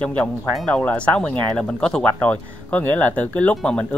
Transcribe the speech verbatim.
trong vòng khoảng đâu là sáu mươi ngày là mình có thu hoạch rồi. Có nghĩa là từ cái lúc mà mình